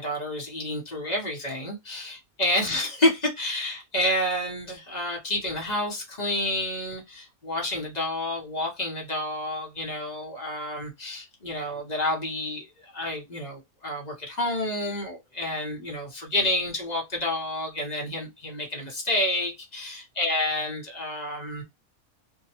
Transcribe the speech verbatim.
daughter is eating through everything and and uh, keeping the house clean, washing the dog, walking the dog. You know, um, you know that I'll be I you know uh, work at home and you know forgetting to walk the dog, and then him him making a mistake, and um,